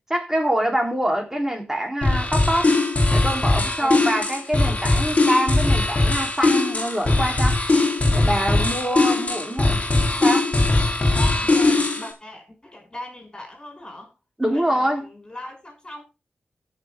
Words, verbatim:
Chắc cái hồi đó bà mua ở cái nền tảng uh, top top để tôi mở show, và cái cái nền tảng cam, cái nền tảng uh, xanh nó gửi qua cho để bà mua mua ủng hộ. Sao? Bà cả đa nền tảng luôn hả? Đúng rồi. Live song song.